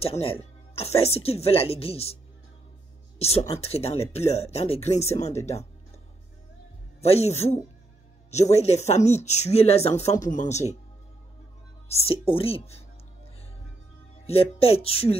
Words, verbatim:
éternel, à faire ce qu'ils veulent à l'église. Ils sont entrés dans les pleurs, dans les grincements de dents. Voyez-vous, je voyais les familles tuer leurs enfants pour manger. C'est horrible. Les pères tuent